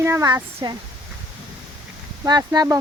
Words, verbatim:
ના વાસ છે, વાસના